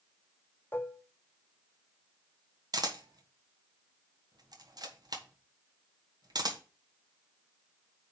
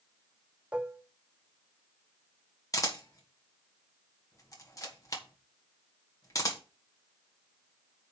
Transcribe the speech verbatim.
(no speech)